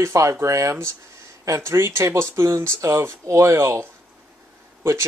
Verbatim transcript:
thirty-five grams, and three tablespoons of oil, which